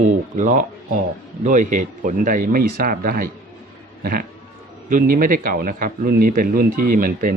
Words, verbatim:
ถูกเลาะออกด้วยเหตุผลใดไม่ทราบได้นะฮะรุ่นนี้ไม่ได้เก่านะครับรุ่นนี้เป็นรุ่นที่มันเป็น